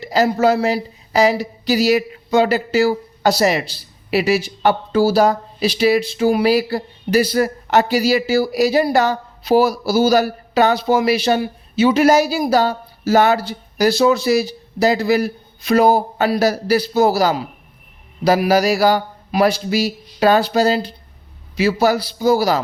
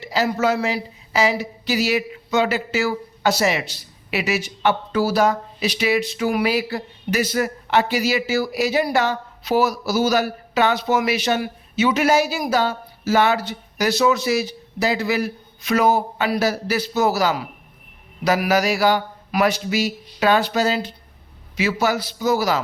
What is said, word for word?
employment and create productive assets. It is up to the states to make this a creative agenda for rural transformation, utilizing the large resources that will flow under this program. The NREGA must be transparent pupils program.